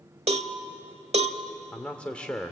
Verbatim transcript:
I'm not so sure.